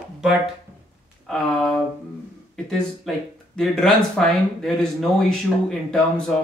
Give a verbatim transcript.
but uh, it is like it runs fine. There is no issue in terms of